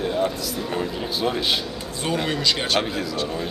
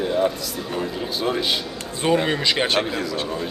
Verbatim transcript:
Artistik oyunculuk zor iş. Zor yani, muymuş gerçekten? Tabii ki zor.